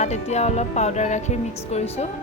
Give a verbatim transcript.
তাত এতিয়া অলপ পাউডাৰ গাখীৰ মিক্স কৰিছোঁ